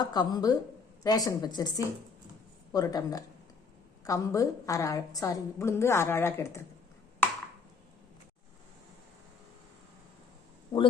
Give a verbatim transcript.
கம்பு, ரேஷன் பச்சரிசி ஒரு டம்ளர், கம்பு அரை சாரி உளுந்து அரை அழாக்கு எடுத்துருக்கு.